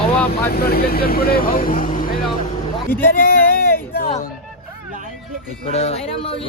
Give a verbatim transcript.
भावा पाच वर टेन्शन पुढे भाऊ इकडं